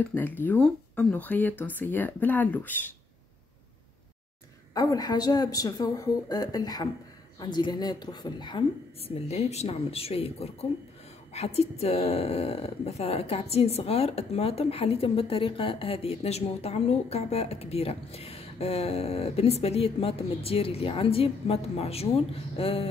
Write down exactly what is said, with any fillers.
اليوم ملوخية تونسية بالعلوش. اول حاجه باش نفوحوا اللحم. عندي لهنا طروف اللحم، بسم الله. باش نعمل شويه كركم، وحطيت مثلا كعبتين صغار طماطم، حليتهم بالطريقه هذه. تنجموا تعملوا كعبه كبيره. بالنسبه لي طماطم الديري اللي عندي طماطم معجون،